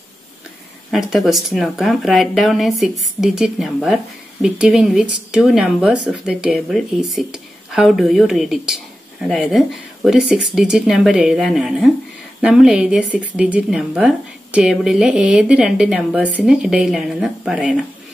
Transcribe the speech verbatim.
അടുത്ത ക്വസ്റ്റ്യൻ നോക്കാം. Write down A six digit number between which two numbers of the table is it. How do you read it? അതായത് ഒരു six digit number എഴുതാനാണ്. നമ്മൾ എഴുതിയ six digit number ടേബിളിലെ ഏത് രണ്ട് നമ്പേഴ്സിന് ഇടയിലാണെന്ന് പറയണം.